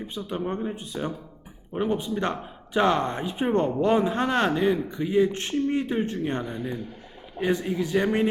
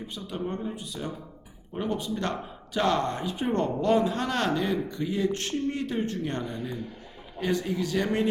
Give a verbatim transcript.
있었다는 거 확인해 주세요. 어려운 거 없습니다. 자, 이십칠 번. 원 하나는 그의 취미들 중에 하나는 is examining